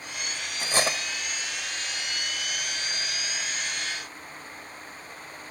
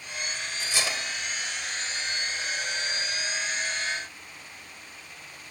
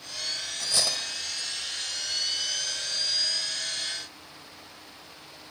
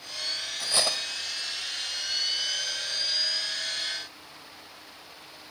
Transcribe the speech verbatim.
(no speech)